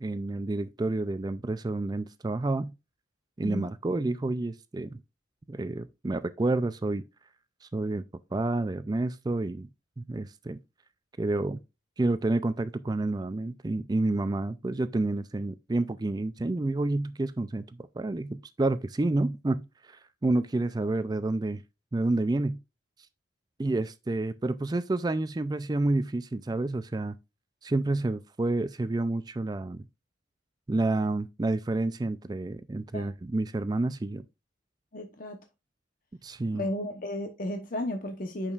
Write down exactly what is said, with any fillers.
en el directorio de la empresa donde antes trabajaba y le Mm. marcó y le dijo, oye, este, eh, me recuerda, soy, soy el papá de Ernesto y este, quiero, quiero tener contacto con él nuevamente. Y, y mi mamá, pues yo tenía en ese año- tiempo quince años, me dijo, oye, ¿tú quieres conocer a tu papá? Le dije, pues claro que sí, ¿no? Uno quiere saber de dónde, de dónde viene. Y este, pero pues estos años siempre ha sido muy difícil, ¿sabes? O sea, siempre se fue, se vio mucho la, la, la diferencia entre, entre Claro, mis hermanas y yo. de trato. Sí, pues es, es extraño porque si él